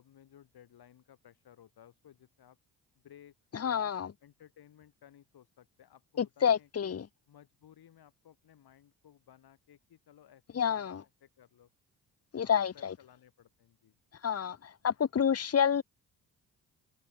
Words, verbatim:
में जो डेडलाइन का प्रेशर होता है उसकी वजह से आप ब्रेक्स या हाँ, एंटरटेनमेंट का नहीं सोच सकते। आपको होता नहीं है कि एग्ज़ैक्टली। मजबूरी में आपको अपने माइंड को बना के कि चलो ऐसे कर लो, हाँ, ऐसे कर लो, आपको राइट, पैर राइट। चलाने पड़ते हैं। जी। हाँ, आपको क्रूशियल